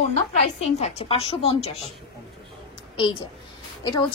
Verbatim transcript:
ওড়না price same থাকছে পাঁচশো পঞ্চাশ। এই যে এটা